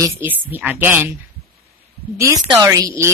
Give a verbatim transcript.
This is me again. This story